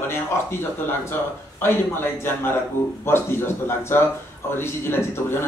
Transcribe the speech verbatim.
भने अस्ति जस्तो लाग्छ, अहिले मलाई ज्यानमाराको बस्ती जस्तो लाग्छ। अब ऋषिजीलाई चित्त बुझ्दैन।